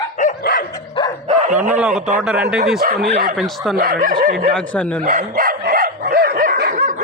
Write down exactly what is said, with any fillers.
లండన్లో ఒక తోట రెంట్కి తీసుకొని పెంచుతున్నారు స్ట్రీట్ డాగ్స్ అన్నీ ఉన్నాయి.